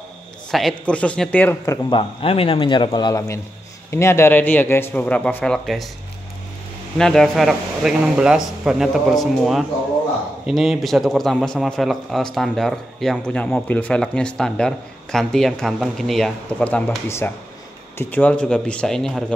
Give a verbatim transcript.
Said kursus nyetir berkembang. Amin amin ya rabbal alamin. Ini ada ready ya guys, beberapa velg guys. Ini ada velg ring enam belas, bannya tebal semua. Ini bisa tuker tambah sama velg uh, standar. Yang punya mobil velgnya standar, ganti yang ganteng gini ya, tuker tambah bisa. Dijual juga bisa. Ini harga